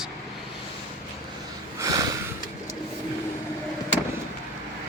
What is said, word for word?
(no speech)